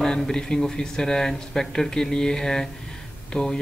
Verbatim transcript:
And briefing officer है, inspector के लिए है। तो